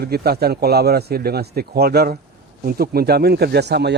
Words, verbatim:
Sinergitas dan kolaborasi dengan stakeholder untuk menjamin kerjasama yang